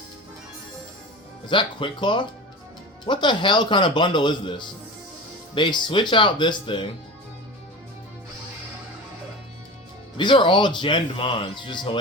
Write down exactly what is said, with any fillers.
Is that Quick Claw? What the hell kind of bundle is this? They switch out this thing. These are all Gen Mons, which is hilarious.